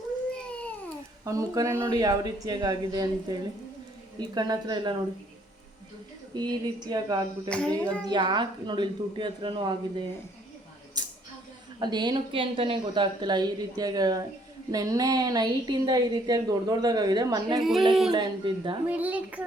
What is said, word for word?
ಅವನ ಮುಖನೇ ನೋಡಿ ಯಾವ ರೀತಿಯಾಗಿ ಆಗಿದೆ ಅಂತೇಳಿ. ಈ ಕಣ್ಣ ಹತ್ರ ಎಲ್ಲ ನೋಡಿ ಈ ರೀತಿಯಾಗಿ ಆಗ್ಬಿಟ್ಟಿದೆ. ಅದು ಯಾಕೆ ನೋಡಿ ಇಲ್ಲಿ ತುಟಿ ಹತ್ರನೂ ಆಗಿದೆ. ಅದೇನಕ್ಕೆ ಅಂತಲೇ ಗೊತ್ತಾಗ್ತಿಲ್ಲ. ಈ ರೀತಿಯಾಗಿ ನೆನ್ನೆ ನೈಟಿಂದ ಈ ರೀತಿಯಾಗಿ ದೊಡ್ಡ ದೊಡ್ಡದಾಗಿದೆ. ಮೊನ್ನೆ ಗುಳ್ಳೆ ಗುಳ್ಳೆ ಅಂತಿದ್ದ.